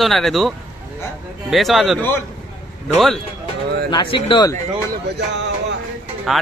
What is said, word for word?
होणार आहे तू बेस वाजवतो ढोल नाशिक ढोल